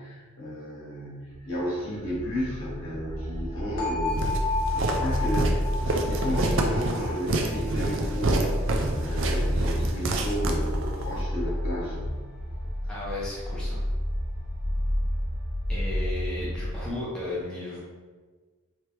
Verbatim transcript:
Heu, il y a aussi des bus, heu, qui vont, heu, en fait, heu, qui sont justement, heu, défisérialisés, heu, qui sont spéciaux, heu, proches de la plage. Ah ouais, c'est cool ça. Et du coup, heu, niv